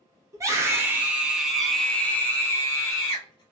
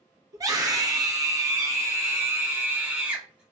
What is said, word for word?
(no speech)